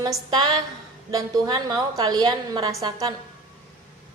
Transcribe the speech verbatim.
semesta dan Tuhan mau kalian merasakan